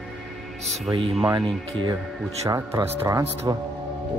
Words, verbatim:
свои маленькие уча... пространства.